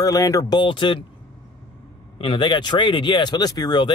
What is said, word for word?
Verlander bolted. You know, they got traded, yes, but let's be real. They